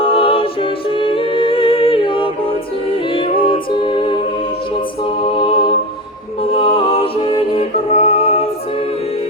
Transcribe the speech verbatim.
że żyje Господи, Блажени празднуют.